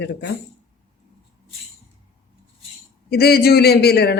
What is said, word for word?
എടുക്കാം. ഇത് ജൂലിയൻ പീലറാണ്.